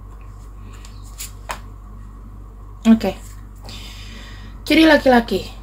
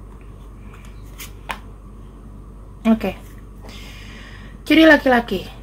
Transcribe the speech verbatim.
Oke, okay. Ciri laki-laki